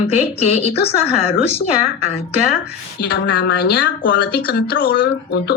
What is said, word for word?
B G itu seharusnya ada yang namanya quality control untuk